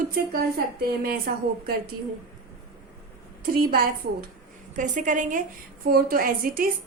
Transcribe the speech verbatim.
खुद से कर सकते हैं, मैं ऐसा होप करती हूँ। थ्री बाय फोर कैसे करेंगे? फोर तो एज इट इज